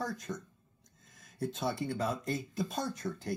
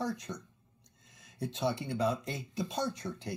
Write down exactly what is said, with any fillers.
departure. It's talking about a departure taking